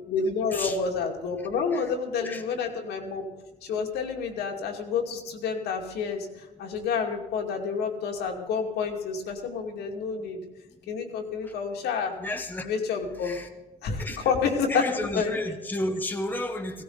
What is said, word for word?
They did not rob us at gun. My mom was even telling me when I told my mom, she was telling me that I should go to student affairs. I should go and report that they robbed us at gunpoint in school. I said, Mommy, there's no need. Kinika, Kinika, Sha, Yes, make sure we come. Come if it inside. was real, she, she would not want it to